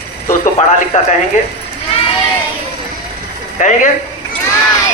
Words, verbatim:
तो उसको पढ़ा लिखा कहेंगे? कहेंगे?